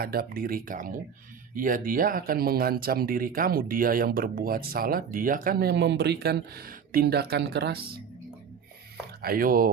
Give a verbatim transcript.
terhadap diri kamu, ya dia akan mengancam diri kamu. Dia yang berbuat salah, dia kan yang memberikan tindakan keras. Ayo